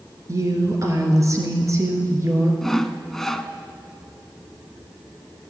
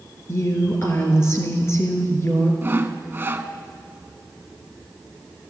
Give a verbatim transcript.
You are listening to your